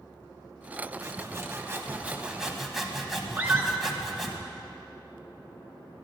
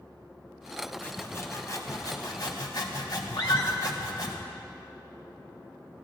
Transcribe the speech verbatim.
(no speech)